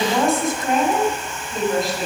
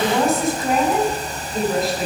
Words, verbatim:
Divorce is granted, feverishly